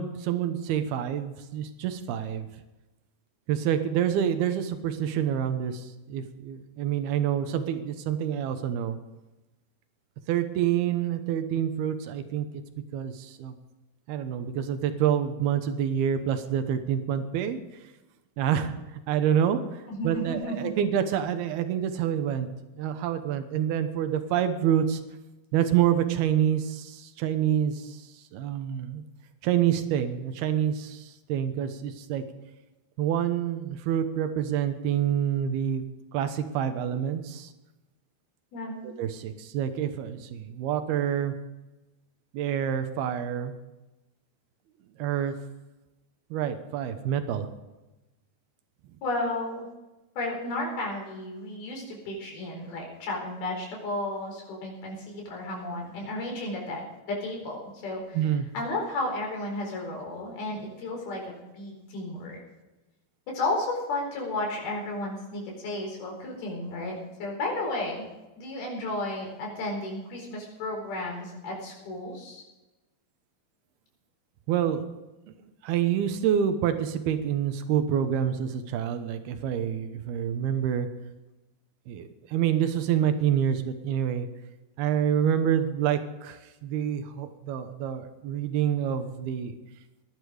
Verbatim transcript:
someone say five, just just five. Because like there's a there's a superstition around this. If I mean I know something, it's something I also know. thirteen, thirteen fruits. I think it's because of, I don't know, because of the twelve months of the year plus the thirteenth month pay. Uh, I don't know, but I, I think that's how, I, I think that's how it went. Uh, how it went, and then for the five fruits, that's more of a Chinese Chinese um, Chinese thing, a Chinese thing, because it's like one fruit representing the classic five elements. Yeah. There's six. Like if I see water, air, fire, earth, right? Five. Metal. Well, for in our family, we used to pitch in like chopping vegetables, cooking pancit or hamon, and arranging the ta- the table. So Hmm. I love how everyone has a role, and it feels like a big teamwork. It's also fun to watch everyone sneak a taste while cooking, right? So, by the way, do you enjoy attending Christmas programs at schools? Well, I used to participate in school programs as a child. Like if I if I remember, eh, I mean this was in my teen years, but anyway, I remember like the ho- the the reading of the